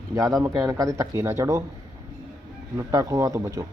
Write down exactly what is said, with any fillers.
ਜ਼ਿਆਦਾ ਮਕੈਨਿਕਾਂ ਦੇ ਧੱਕੇ ਨਾ ਚੜੋ, ਲੁੱਟਾਂ ਖੋਹਾਂ ਤੋਂ ਬਚੋ।